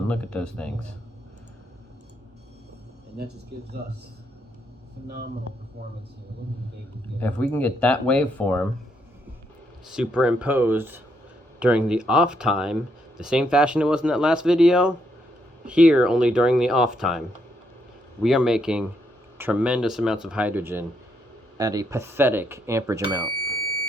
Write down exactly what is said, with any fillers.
Look at those things. And that just gives us phenomenal performance here. Look at the baby. If we can get that waveform superimposed during the off time, the same fashion it was in that last video, here only during the off time, we are making tremendous amounts of hydrogen at a pathetic amperage amount.